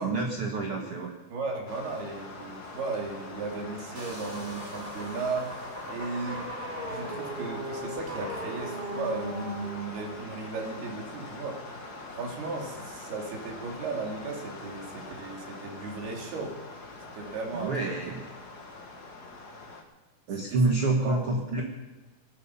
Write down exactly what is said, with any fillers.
En neuf saisons, il a fait, ouais. Ouais, voilà, et tu vois, et il avait Messi énormément de championnats, et je trouve que c'est ça qui a créé, tu vois, une, une rivalité de fou, tu vois. Franchement, c- à cette époque-là, la Liga, c'était c'était- c'était du vrai show. C'était vraiment un truc. Ouais, et ce qui me choque encore plus,